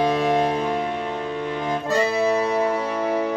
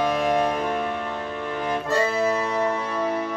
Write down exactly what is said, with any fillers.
(no speech)